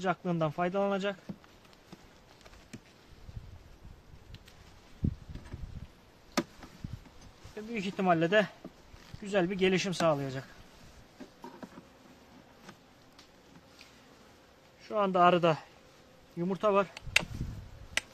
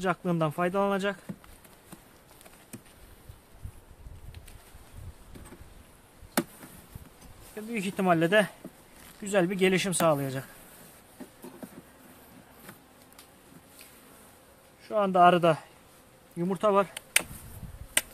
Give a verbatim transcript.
sıcaklığından faydalanacak. Ve büyük ihtimalle de güzel bir gelişim sağlayacak. Şu anda arıda yumurta var.